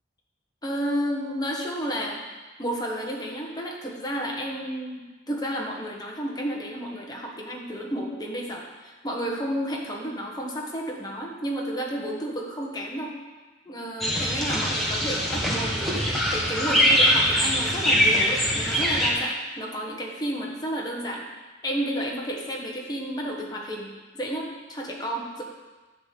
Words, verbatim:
Ờ, nói chung là một phần là như thế nhá. Với lại thực ra là em thực ra là mọi người nói theo một cách nào đấy là mọi người đã học tiếng Anh từ lớp một đến bây giờ. Mọi người không hệ thống được nó, không sắp xếp được nó ấy. Nhưng mà thực ra cái vốn từ vựng không kém đâu. Ờ, thế nên là mọi người có thể bắt đầu từ cái cái nguồn tư liệu học tiếng Anh nó rất là nhiều ấy. Nó rất là đa dạng. Nó có những cái phim mà rất là đơn giản. Em bây giờ em có thể xem mấy cái phim bắt đầu từ hoạt hình dễ nhất cho trẻ con.